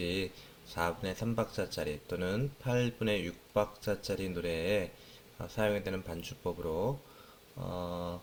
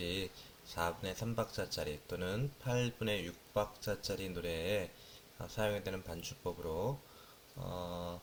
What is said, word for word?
사분의 삼박자짜리 또는 팔분의 육박자짜리 노래에 어, 사용이 되는 반주법으로 어,